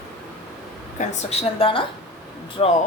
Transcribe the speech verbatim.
Construction എന്താണ്? Draw